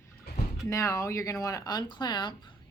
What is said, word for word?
Now you're going to want to unclamp